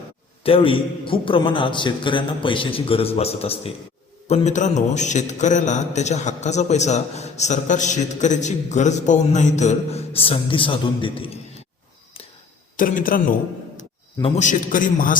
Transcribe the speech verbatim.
त्यावेळी खूप प्रमाणात शेतकऱ्यांना पैशाची गरज भासत असते. पण मित्रांनो, शेतकऱ्याला त्याच्या हक्काचा पैसा सरकार शेतकऱ्याची गरज पाहून नाही तर संधी साधून देते. तर मित्रांनो, नमो शेतकरी महास